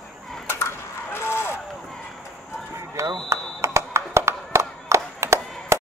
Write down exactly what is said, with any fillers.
There you go.